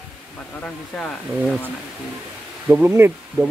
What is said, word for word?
Empat orang bisa. Oh. Sama anak kecil. dua puluh menit.